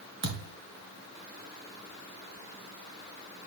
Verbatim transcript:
(no speech)